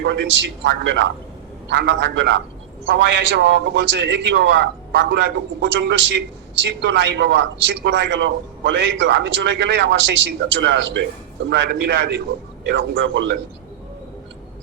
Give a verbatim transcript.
কদিন শীত থাকবে না, ঠান্ডা থাকবে না। সবাই এসে বাবাকে বলছে, এ কি বাবা, বাঁকুড়ায় তো প্রচন্ড শীত, শীত তো নাই বাবা, শীত কোথায় গেল? বলে এই তো আমি চলে গেলেই আমার সেই শীত চলে আসবে, তোমরা এটা মিলায় দেখো, এরকম করে বললেন।